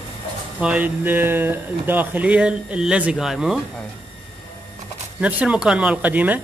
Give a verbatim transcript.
هاي الداخليه اللزق هاي مو؟ هاي نفس المكان مال القديمه؟